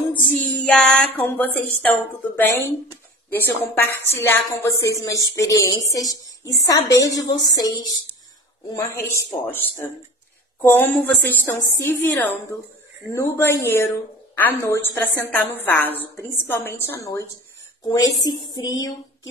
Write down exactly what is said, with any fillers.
Bom dia! Como vocês estão? Tudo bem? Deixa eu compartilhar com vocês minhas experiências e saber de vocês uma resposta. Como vocês estão se virando no banheiro à noite para sentar no vaso, principalmente à noite, com esse frio que